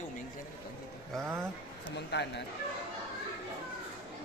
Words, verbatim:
有明显那个短信啊，Sa Montana。